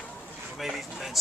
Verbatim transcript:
Or maybe even Ben